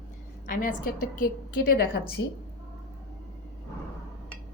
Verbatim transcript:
আমি আজকে একটা কেক কেটে দেখাচ্ছি।